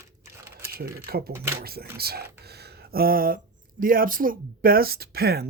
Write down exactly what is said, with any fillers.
show you a couple more things. Uh, the absolute best pen,